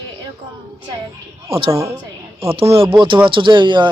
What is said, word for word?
এরকম চাই আর কি। আচ্ছা, তুমি বলতে পারছো যে